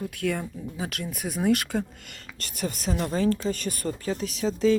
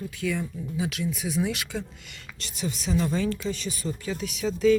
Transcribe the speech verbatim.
Тут є на джинси знижка, це все новеньке, шістсот п'ятдесят дев'ять.